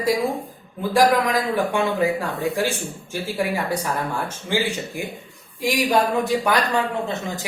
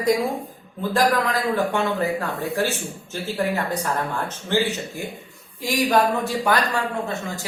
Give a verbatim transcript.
તેનું મુદ્દા પ્રમાણેનું લખવાનો પ્રયત્ન આપણે કરીશું જેથી કરીને આપણે સારા માર્ક્સ મેળવી શકીએ. એ વિભાગનો જે પાંચ માર્કનો પ્રશ્ન છે